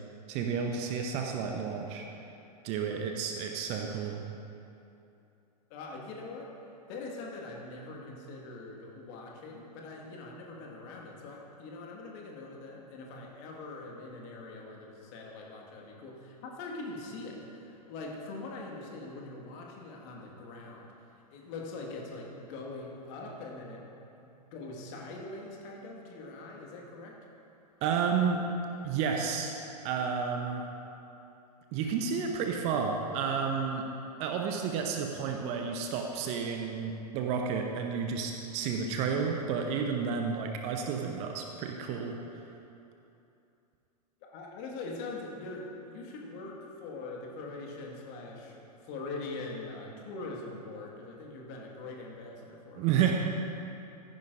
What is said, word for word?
To be able to see a satellite launch, do it. It's it's so cool. Uh, you know what? That is something I've never considered watching, but I, you know, I've never been around it. So, I, you know what? I'm going to make a note of that. And if I ever am in an area where there's a satellite launch, that'd be cool. How far can you see it? Like, from what I understand, when you're watching it on the ground, it looks like it's like going up and then it goes sideways, kind of, to your eye. Is that correct? Um. Yes. Um, you can see it pretty far. Um, it obviously gets to the point where you stop seeing the rocket and you just see the trail, but even then, like, I still think that's pretty cool. Honestly, it sounds you're, you should work for the Croatian slash Floridian uh, tourism board, because I think you've been a great ambassador for it.